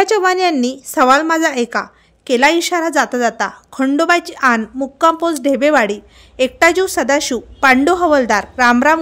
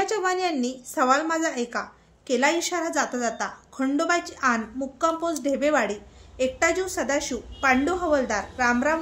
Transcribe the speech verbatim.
चव्हाण यांनी सवाल माझा ऐका केला इशारा जाता जाता खंडोबाची आन मुक्काम पोस्ट ढेबेवाडी एकटा जीव सदाशिव पांडू हवलदार रामराम